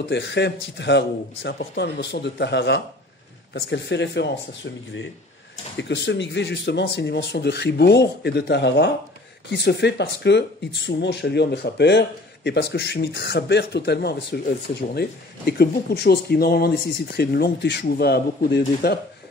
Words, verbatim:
C'est important la notion de tahara, parce qu'elle fait référence à ce mikvé, et que ce mikvé, justement, c'est une dimension de chibour et de tahara, qui se fait parce que itsumo shel yom mechaper, et parce que je suis mitchaber totalement avec, ce, avec cette journée, et que beaucoup de choses qui normalement nécessiteraient une longue teshuva, beaucoup d'étapes,